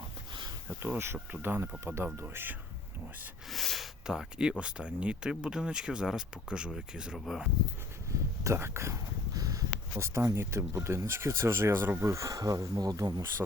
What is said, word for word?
От. Для того, щоб туди не попадав дощ. Ось. Так, і останній тип будиночків зараз покажу, який зробив. Так, останній тип будиночків, це вже я зробив в молодому саду.